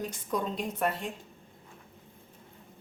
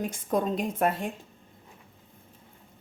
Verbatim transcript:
Mix करून घ्यायचं आहे.